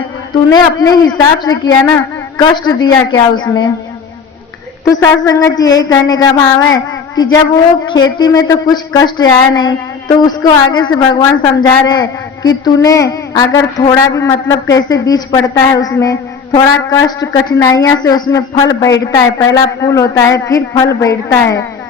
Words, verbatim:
तूने अपने हिसाब से किया ना, कष्ट दिया क्या उसमें। तो साथ संगत जी यही कहने का भाव है कि जब वो खेती में तो कुछ कष्ट आया नहीं, तो उसको आगे से भगवान समझा रहे कि तूने अगर थोड़ा भी मतलब कैसे बीज पड़ता है उसमें, थोड़ा कष्ट कठिनाइयां से उसमें फल बैठता है, पहला फूल होता है फिर फल बैठता है।